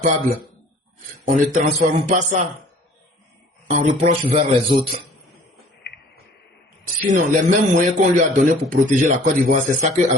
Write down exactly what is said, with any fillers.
capable, on ne transforme pas ça en reproche vers les autres. Sinon, les mêmes moyens qu'on lui a donnés pour protéger la Côte d'Ivoire, c'est ça que